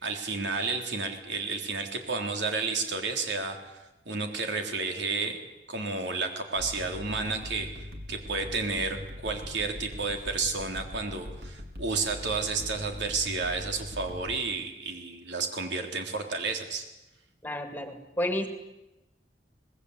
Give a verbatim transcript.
al final, el final, el, el final que podamos dar a la historia sea uno que refleje como la capacidad humana que, que puede tener cualquier tipo de persona cuando usa todas estas adversidades a su favor y, y las convierte en fortalezas. Claro, claro. Buenísimo.